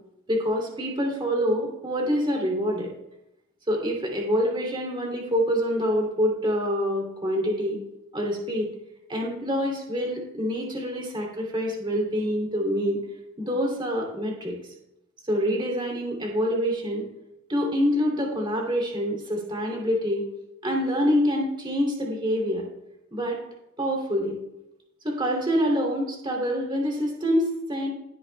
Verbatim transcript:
because people follow what is uh, rewarded. So if evaluation only focus on the output uh, quantity or speed, employees will naturally sacrifice well-being to meet those uh, metrics. So redesigning evaluation to include the collaboration, sustainability, and learning can change the behavior, but powerfully. So culture alone struggle when the systems send